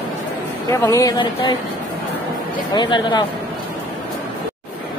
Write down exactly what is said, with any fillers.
Ok, vào nghe ra đi chơi. Vào nghe ra đi bắt đầu.